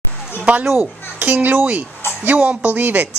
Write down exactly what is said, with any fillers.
Baloo, King Louie, you won't believe it.